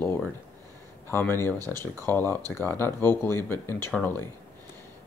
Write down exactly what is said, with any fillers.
Lord. How many of us actually call out to God, not vocally, but internally?